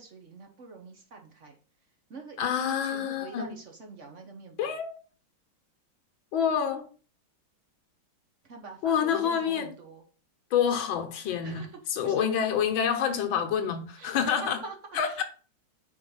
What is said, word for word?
水灵，它不容易散开，那个一定要全部围到你手上咬那个面包。哇，看吧，哇，那画面多多好天啊！我应该我应该要换成法棍吗？